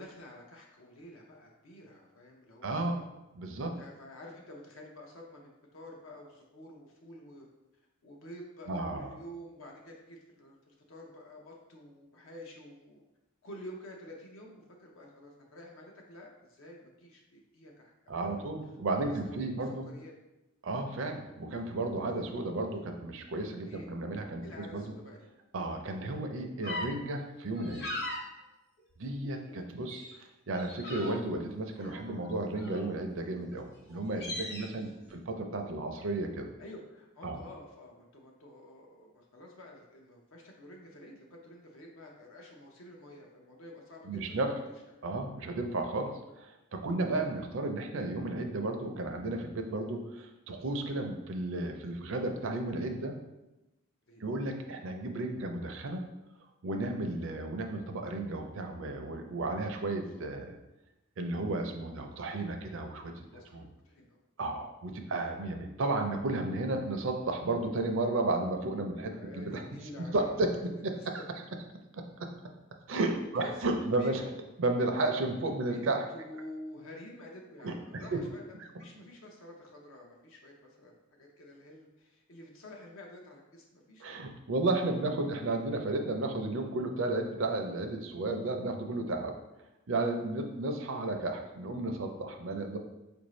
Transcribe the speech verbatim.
داخلة على كحك وليلة بقى كبيرة فاهم، اللي هو آه، بالضبط. أنت ف عارف أنت متخيّل بقى صدمة من فطار بقى وسحور وفول و وبيض بقى طول آه. اليوم، وبعد كده تيجي في ال في الفطار بقى بَط ومحاشي وكل يوم كده تلاتين يوم، وفاكر بقى خلاص هتريّح معدتك، لأ إزاي ما تجيش، ادّيها كحك على كمان طول، وبعدين كان في برضه وسكريات. آه فعلًا، وكان في برضه عادة سودا برضه كانت مش كويسة جدًا إيه؟ وكنا بنعملها كان إيه في الناس العادة برضه، السودا بقى دي؟ آه، كان هو إيه، الرنجة في يوم العيد، ديّة كانت بُص، يعني أفتكر والدي ووالدتي مثلًا كانوا يحبّوا موضوع الرنجة يوم العيد ده جامد أوي، اللي هم تتاكل مثلًا في الفترة بتاعة العصرية كده، أيوه، ما هو أنتم آه. آه، ف ما أنتم ما أنتم ما خلاص بقى ال ما ينفعش تاكلوا رنجة في العيد، لو كلتوا رنجة في العيد بقى هتقرقشوا مواسير المَيّة، فالموضوع يبقى صعب مش جدًا وما نافعة، حدش يعني آه، مش هتنفع خالص. فكنا بقى بنختار إن إحنا يوم العيد ده برضه كان عندنا في البيت برضه طقوس كده في ال في الغدا بتاع يوم العيد ده، زي إيه؟ يقول لك إحنا هنجيب رنجة مدخنة ونعمل ونعمل طبق رنجة وبتاع و و وعليها شوية اللي هو اسمه ده وطحينة كده وشوية زيت بصل زيتون، وطحينة آه. آه، وتبقى مِيَّة، مِيَّة. طبعًا ناكلها من هنا نسطّح برضه تاني مرّة بعد ما فُقنا من حتة آآ البتاع النيلة نسطّح على تاني ما بن مفيش ما بنلحقش نفوق من إيه الكحك. أنتم هاريين معدتكم يا عم، بالراحة شوية ده ما فيش ما فيش شوية سلطة خضرا، ما فيش شوية مثلًا حاجات كده اللي هي ال اللي بتصالح المعدة ديّة على الجسم، ما فيش والله. والله إحنا بناخد إحنا عندنا في عيلتنا بناخد اليوم كلّه بتاع العيد بتاع العيد الصغير ده بناخده كلّه تعب، يعني ن نصحى على كحك، نقوم نسطّح، ما نقدرش